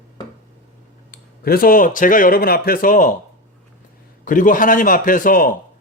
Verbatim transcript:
그래서 제가 여러분 앞에서 그리고 하나님 앞에서